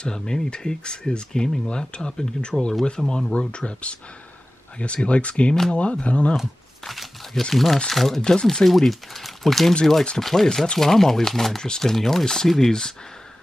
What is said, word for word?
Uh, Manny takes his gaming laptop and controller with him on road trips. I guess he likes gaming a lot? I don't know. I guess he must. I, it doesn't say what he, what games he likes to play. That's what I'm always more interested in. You always see these